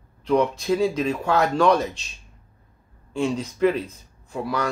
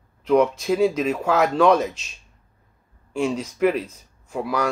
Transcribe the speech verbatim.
to obtaining the required knowledge in the Spirit for man's